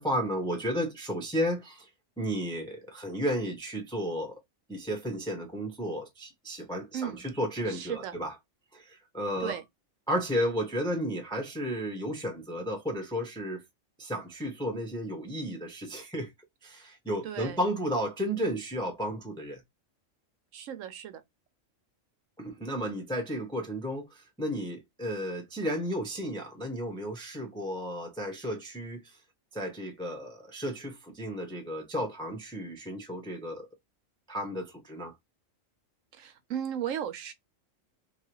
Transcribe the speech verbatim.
话呢，我觉得首先你很愿意去做一些奉献的工作，喜喜欢想嗯，去做志愿者，对是的。吧？呃，对。而且我觉得你还是有选择的，或者说是想去做那些有意义的事情，有能对。帮助到真正需要帮助的人。是的是的。那么你在这个过程中，那你呃，既然你有信仰，那你有没有试过在社区在这个社区附近的这个教堂去寻求这个他们的组织呢？嗯，我有试